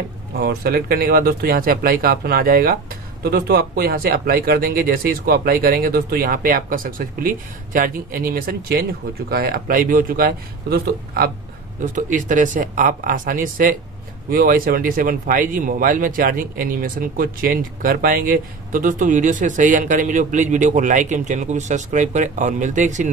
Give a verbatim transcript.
और सेलेक्ट करने के बाद दोस्तों यहाँ से अप्लाई का ऑप्शन आ जाएगा। तो दोस्तों आपको यहाँ से अप्लाई कर देंगे। जैसे ही इसको अप्लाई करेंगे दोस्तों यहाँ पे आपका सक्सेसफुली चार्जिंग एनिमेशन चेंज हो चुका है, अप्लाई भी हो चुका है। तो दोस्तों आप दोस्तों इस तरह से आप आसानी से Vivo Y seventy seven five G mobile में चार्जिंग एनिमेशन को चेंज कर पाएंगे। तो दोस्तों वीडियो से सही जानकारी मिली हो प्लीज वीडियो को लाइक एवं चैनल को भी सब्सक्राइब करें और मिलते हैं किसी